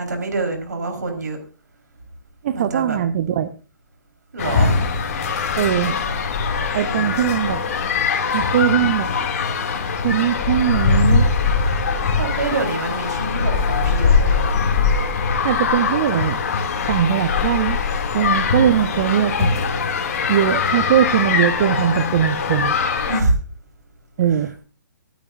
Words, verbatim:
อาจจะไม่เดินเพราะว่าคนเยอะให้มัเขานก็จะเอาแบบงานไปด้วยหรอเออไอ้ตรงที่มันแบบมันตี้เรื่องแบบคนนี้แค่นี้คาเฟ่เดี๋ยวนี้มันมีที่แบบเยอะอาจจะเป็นที่อยู่ต่างจังหวัดแค่นี้เออก็เลยมีตัวเลือกอะเยอะคาเฟ่คือมันเยอะเกินความจำเป็นของคนเออ